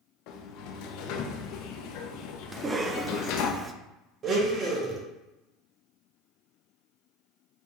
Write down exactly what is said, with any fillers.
(no speech)